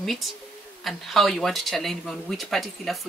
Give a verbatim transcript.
meat and how you want to challenge me on which particular food